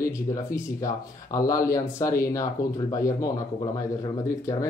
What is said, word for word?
leggi della fisica all'Allianz Arena contro il Bayern Monaco con la maglia del Real Madrid chiaramente